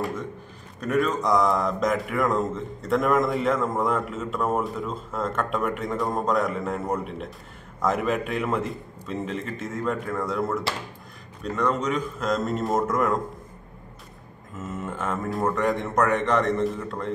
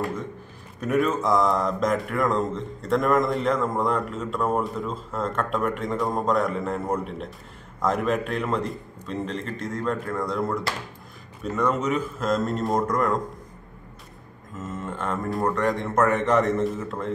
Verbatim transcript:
നമുക്ക് പിന്നെ ഒരു ബാറ്ററി വേണം നമുക്ക്. ഇതന്നെ വേണമെന്നില്ല, നമ്മുടെ നാട്ടിൽ കിട്ടുന്ന പോലത്തെ ഒരു കട്ട ബാറ്ററി എന്നൊക്കെ നമ്മൾ പറയാറില്ലേ, നയൻ വോൾട്ടിൻ്റെ ആ ഒരു ബാറ്ററിയിൽ മതി. ഇപ്പം എൻ്റെ കിട്ടിയത് ഈ ബാറ്ററിയാണ്, അത് നമ്മൾ എടുത്തു. പിന്നെ നമുക്കൊരു മിനി മോട്ടർ വേണം. മിനി മോട്ടർ ഏതെങ്കിലും പഴയ കാറിൽ നിന്നൊക്കെ കിട്ടണം.